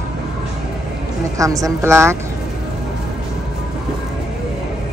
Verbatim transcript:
And it comes in black.